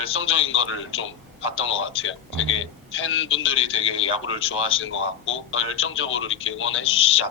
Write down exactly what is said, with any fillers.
열성적인 거를 좀 봤던 것 같아요. 되게 팬분들이 되게 야구를 좋아하시는 것 같고 열정적으로 이렇게 응원해 주시지